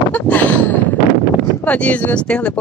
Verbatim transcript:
Надіюсь, ви встигли